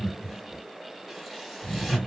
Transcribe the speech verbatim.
(no speech)